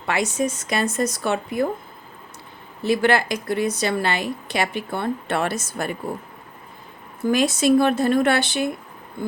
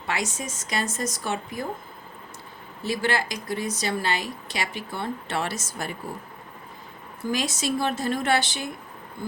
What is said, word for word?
Pisces, Cancer, Scorpio, Libra, Aquarius, Gemini, Capricorn, Taurus, Virgo। मेष, सिंह और धनु राशि